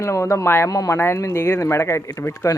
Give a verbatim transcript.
మా అమ్మ మా నాయన మీద ఎగిరింది మెడకాయ ఇట్లా పెట్టుకొని.